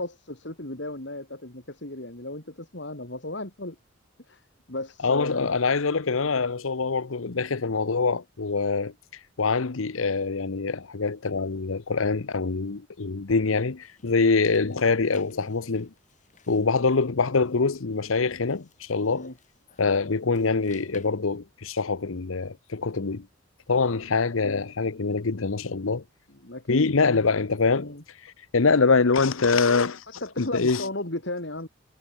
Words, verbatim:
خصوص سلسله البدايه والنهايه بتاعت ابن كثير، يعني لو انت تسمع عنها فصباح الفل. بس اه مش... آه، انا عايز اقول لك ان انا ما شاء الله برضه داخل في الموضوع و... وعندي آه يعني حاجات تبع القرآن او ال- الدين يعني، زي البخاري او صحيح مسلم. وبحضر له بحضر الدروس للمشايخ هنا ان شاء الله. مم. فبيكون يعني برضه بيشرحوا في ال... في الكتب دي. طبعا حاجة حاجة جميلة جدا ما شاء الله. اكيد. في نقلة بقى انت فاهم، مم. النقلة بقى اللي هو انت، انت بتخلق ايه. مستوى نضج تاني عنه.